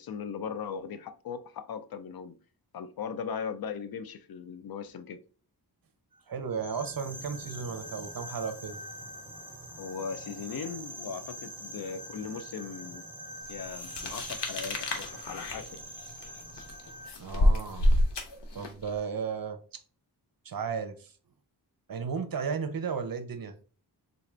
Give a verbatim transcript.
السن اللي بره واخدين حقه حق اكتر منهم. فالحوار ده بقى يقعد بقى اللي بيمشي في المواسم كده. حلو، يعني اصلا كام سيزون ولا كام كام حلقه كده؟ هو سيزونين، واعتقد كل موسم يا من عشر حلقات حداشر حلقه حاجه كده. اه طب آه، مش عارف، يعني ممتع يعني كده ولا ايه الدنيا؟